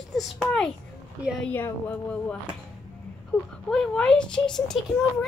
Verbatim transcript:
The spy. Yeah, yeah, what, what, what? Who, wait, why is Jason taking over